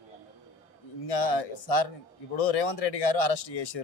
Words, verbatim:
ఇంకా సార్ ఇప్పుడు రేవంత్ రెడ్డి గారు అరెస్ట్ చేసారు,